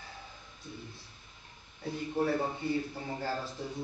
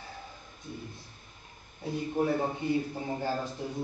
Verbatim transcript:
egyik kollega kihívta magára azt az